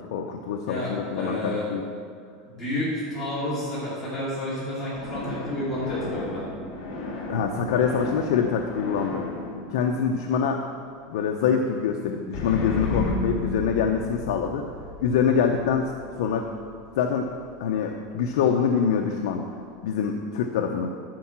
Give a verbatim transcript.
O Kurtuluş Savaşı'nda kullanılan Ee, taktiği. büyük taarruz Fener, Fener Savaşı'nda sanki Turan taktiği uygulandı diye hatırlıyorum ben. Ha, Sakarya Savaşı'nda şöyle bir taktik uygulandı. Kendisini düşmana böyle zayıf gibi gösterip, düşmanın gözünü kontrolleyip üzerine gelmesini sağladı. Üzerine geldikten sonra zaten hani güçlü olduğunu bilmiyor düşman bizim Türk tarafında.